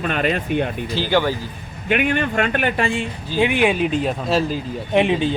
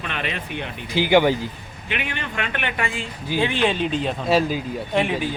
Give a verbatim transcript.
ਬਣਾ ਰਹੇ ਆ ਸੀ ਆਰ ਟੀ ਦੇ। ਠੀਕ ਆ ਬਾਈ ਜੀ। ਜਿਹੜੀਆਂ ਨੇ ਫਰੰਟ ਲਾਈਟਾਂ ਜੀ ਇਹ ਵੀ ਐਲ ਈ ਡੀ ਆ ਤੁਹਾਨੂੰ। ਐਲ ਈ ਡੀ ਆ ਐਲ ਈ ਡੀ